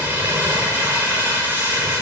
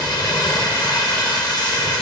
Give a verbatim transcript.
(no speech)